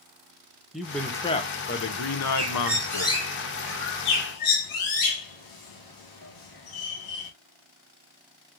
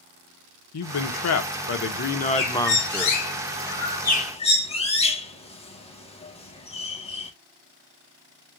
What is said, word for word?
You've been trapped by the green-eyed monster.